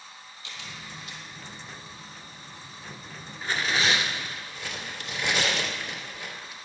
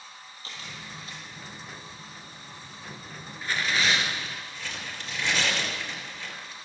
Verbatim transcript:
(no speech)